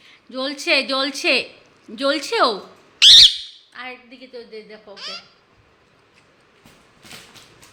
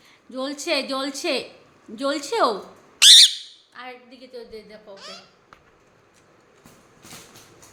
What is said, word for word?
জ্বলছে জ্বলছে জ্বলছেও। আরেক দিকে তো দেখো ওকে